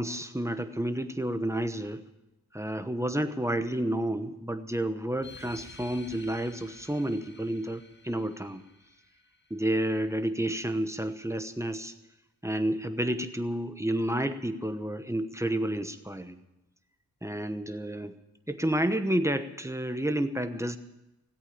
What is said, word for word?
Once met a community organizer uh, who wasn't widely known, but their work transformed the lives of so many people in the in our town. Their dedication, selflessness, and ability to unite people were incredibly inspiring. And uh, it reminded me that uh, real impact does